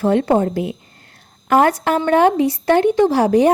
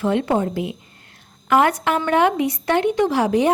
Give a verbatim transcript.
ফল পর্বে। আজ আমরা বিস্তারিতভাবে